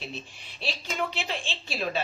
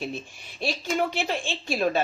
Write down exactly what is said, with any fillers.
के लिए एक किलो के तो एक किलो डाल